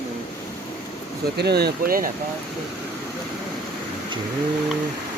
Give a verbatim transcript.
So, tinan nyo po yan, ha?